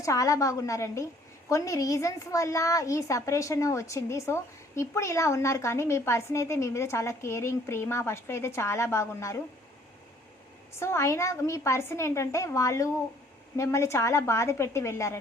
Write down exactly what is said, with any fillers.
చాలా బాగున్నారండి. కొన్ని రీజన్స్ వల్ల ఈ సపరేషన్ వచ్చింది. సో ఇప్పుడు ఇలా ఉన్నారు, కానీ మీ పర్సన్ అయితే మీ మీద చాలా కేరింగ్, ప్రేమ, ఫస్ట్లో అయితే చాలా బాగున్నారు. సో అయినా మీ పర్సన్ ఏంటంటే వాళ్ళు మిమ్మల్ని చాలా బాధ పెట్టి వెళ్ళారండి.